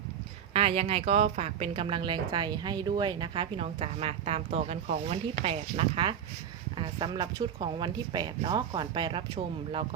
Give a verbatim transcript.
อ่ะยังไงก็ฝากเป็นกำลังแรงใจให้ด้วยนะคะพี่น้องจ๋ามาตามต่อกันของวันที่แปดนะคะอ่าสำหรับชุดของวันที่แปดเนาะก่อนไปรับชมเราก็